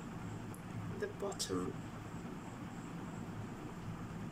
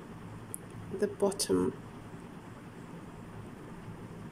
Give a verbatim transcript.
the bottom